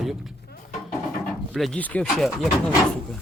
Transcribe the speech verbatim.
Блядь, диски вообще, як нові, сука.